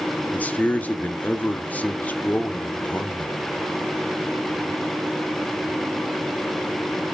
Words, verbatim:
and spirits have been ever since growing upon him.